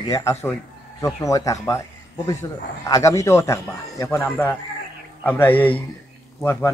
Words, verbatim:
আসই সবসময় থাকবা, ভবিষ্যৎ আগামীতেও থাকবা। এখন আমরা আমরা এই